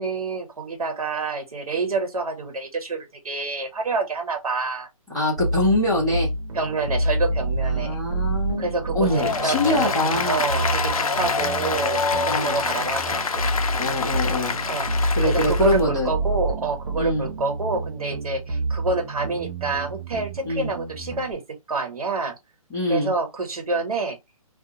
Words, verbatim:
네. 거기다가 이제 레이저를 쏴 가지고 레이저 쇼를 되게 화려하게 하나 봐. 아 그 벽면에? 벽면에 절벽 벽면에. 아. 그래서 그거 어머 재밌다고 신기하다. 어 되게 좋다고 보러 가더라고요. 어어어. 그래 그래서 그래 그거를 볼 그러면은 거고 어 그거를 볼 음. 거고 근데 이제 그거는 밤이니까 호텔 음. 체크인하고 또 시간이 있을 거 아니야. 음. 그래서 그 주변에